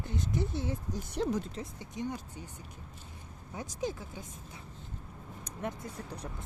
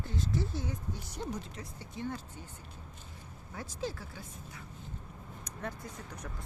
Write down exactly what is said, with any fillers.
Трішки є. І ще будуть ось такі нарцисики. Бачите, яка красота? Нарциси теж